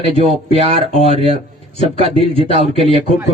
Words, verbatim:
जो प्यार और सबका दिल जीता उनके लिए खूब